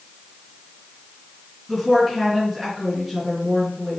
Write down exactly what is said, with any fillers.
The four cannons echoed each other mournfully.